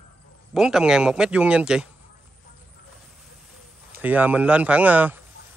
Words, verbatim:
bốn trăm ngàn một mét vuông nha anh chị. Thì mình lên khoảng